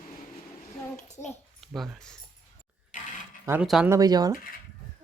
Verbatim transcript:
बस आरू चाल ना बाई जेवायला.